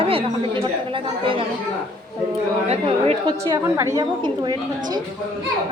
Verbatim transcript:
তখন বিক্রি করতে গেলে দাম পেয়ে যাবে। তো দেখো ওয়েট করছি, এখন বাড়ি যাব কিন্তু ওয়েট করছি।